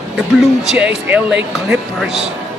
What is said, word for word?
The Blue Jays L A Clippers